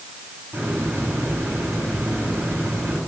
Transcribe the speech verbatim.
(no speech)